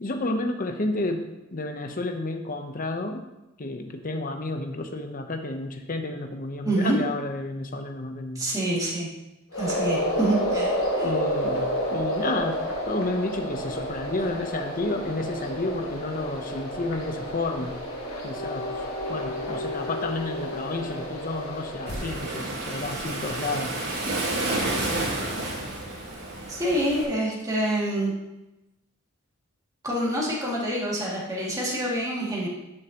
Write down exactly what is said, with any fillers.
Y yo por lo menos con la gente de, de Venezuela que me he encontrado, que, que tengo amigos incluso viendo acá, que hay mucha gente, hay una comunidad muy uh-huh. grande ahora de venezolanos. En... Sí, sí, así es. Eh, y nada, todos me han dicho que se sorprendieron en ese sentido, en ese sentido porque no lo sintieron de esa forma. Quizás, bueno, no sé, capaz también en la provincia lo escuchamos, no sé, así, no sé, se da así tocado. Sí, este... Como, no sé cómo te digo, o sea, la experiencia ha sido bien,